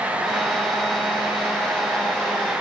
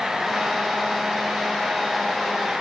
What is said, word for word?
(no speech)